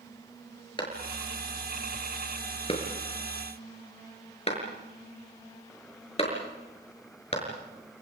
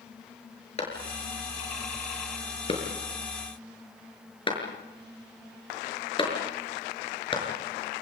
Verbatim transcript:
(no speech)